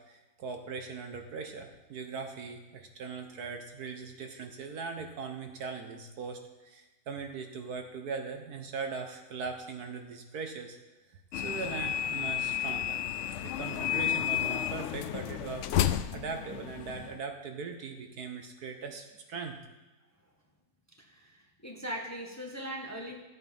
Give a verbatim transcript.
cooperation under pressure. Geography, external threats, religious differences, and economic challenges forced communities to work together instead of collapsing under these pressures. Switzerland emerged stronger. The Confederation was not perfect, but it was adaptable, and that adaptability became its greatest strength. Exactly. Switzerland early